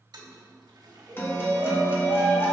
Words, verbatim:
(no speech)